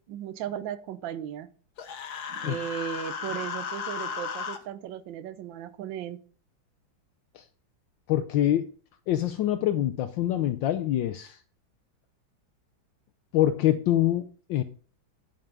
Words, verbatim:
mucha falta de compañía. Eh, por eso, pues, sobre todo paso tanto los fines de semana con él. Porque esa es una pregunta fundamental y es, ¿por qué tú, eh,